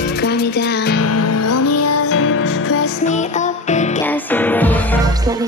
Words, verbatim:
Grind me down, roll me up, press me up against the wall.